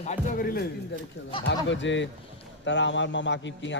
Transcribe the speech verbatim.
ভাগ্য যে তারা আমার মামা আকিব কিং